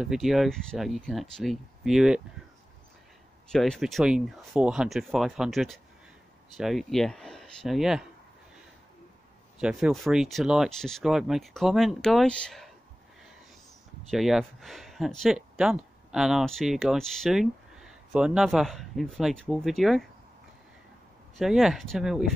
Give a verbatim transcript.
the video so you can actually view it. So it's between four hundred, five hundred. So yeah, so yeah. So feel free to like, subscribe, make a comment, guys. So yeah, that's it, done. And I'll see you guys soon for another inflatable video. So yeah, tell me what you